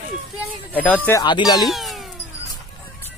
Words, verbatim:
এটা হচ্ছে আদিল আলী,